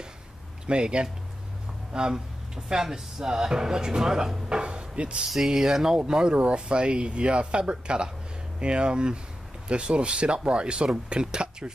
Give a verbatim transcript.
It's me again. Um, I found this uh, electric motor. It's the, an old motor off a uh, fabric cutter. Um, they're sort of set upright. You sort of can cut through